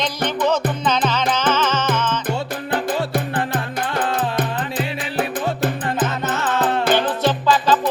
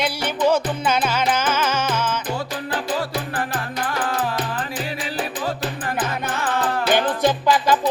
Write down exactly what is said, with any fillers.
వెళ్ళిపోతున్నా నానా పోతున్నా పోతున్నా నాన్న నేను వెళ్ళిపోతున్నా నానా నేను చెప్పక